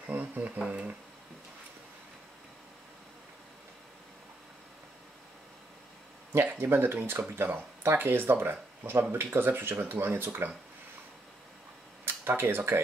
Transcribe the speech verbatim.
Nie, nie będę tu nic kombinował. Takie jest dobre. Można by tylko zepsuć ewentualnie cukrem. Takie jest ok.